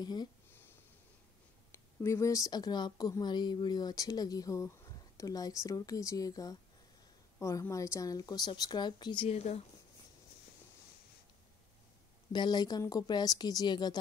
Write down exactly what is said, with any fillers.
हैं। व्यूअर्स, अगर आपको हमारी वीडियो अच्छी लगी हो तो लाइक ज़रूर कीजिएगा और हमारे चैनल को सब्सक्राइब कीजिएगा, बेल आइकन को प्रेस कीजिएगा